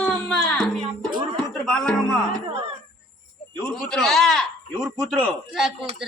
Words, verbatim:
ఎవరు కూతురు బాలనమ్మ ఎవరు కూతురు ఎవరు కూతురు